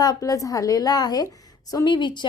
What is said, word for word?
आपलं झालेलं आहे. सो मी विचार